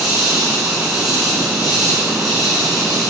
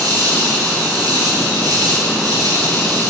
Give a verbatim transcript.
(no speech)